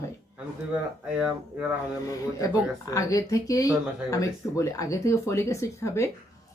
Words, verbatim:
হয়। এবং আগে থেকেই আমি একটু বলি, আগে থেকে ফলিক অ্যাসিড খাবে,